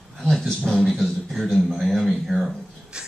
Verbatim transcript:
I like this poem because it appeared in the Miami Herald.